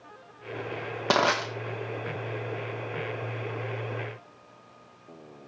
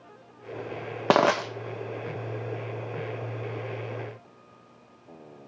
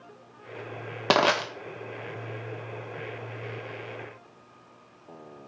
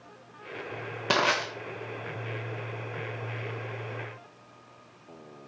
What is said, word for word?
(no speech)